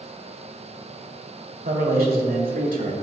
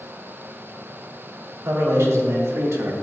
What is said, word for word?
Some relations may have three terms.